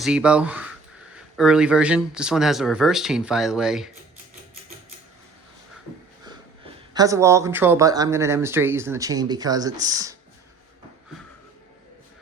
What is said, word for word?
Zeebo early version. This one has a reverse chain, by the way. Has a wall control, but I'm going to demonstrate using the chain because it's